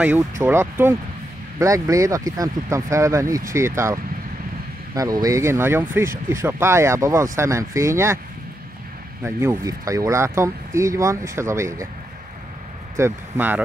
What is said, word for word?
Mai útcsól adtunk. Black Blade, akit nem tudtam felvenni, itt sétál meló végén, nagyon friss, és a pályában van szemenfénye, meg New Gift, ha jól látom, így van, és ez a vége. Több már